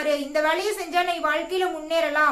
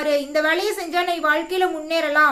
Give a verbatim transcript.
இந்த வேலையை செஞ்சா நீ வாழ்க்கையில முன்னேறலாம்